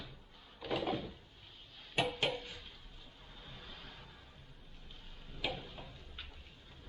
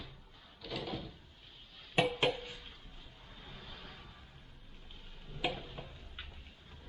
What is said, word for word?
(no speech)